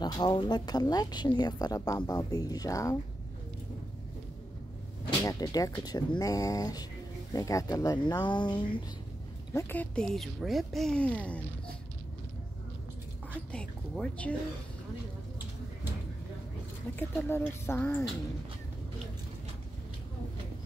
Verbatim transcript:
A whole lot collection here for the bumblebees, y'all. They got the decorative mash. They got the little gnomes. Look at these ribbons. Aren't they gorgeous? Look at the little signs.